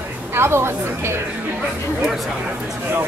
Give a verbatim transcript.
Alba wants some cake.